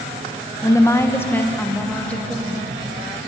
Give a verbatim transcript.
When the mind is bent on one object alone,